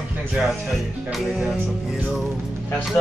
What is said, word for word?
Things I gotta tell you. You gotta lay down something. That's